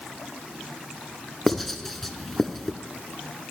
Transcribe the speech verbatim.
(no speech)